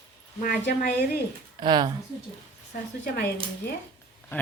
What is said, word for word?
माझ्या माहेरी सासूच्या माहेरी म्हणजे